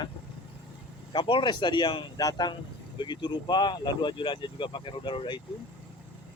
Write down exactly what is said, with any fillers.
Kapolres tadi yang datang begitu rupa, lalu ajudannya juga pakai roda-roda itu.